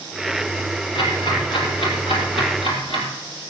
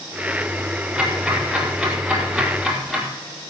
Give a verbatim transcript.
(no speech)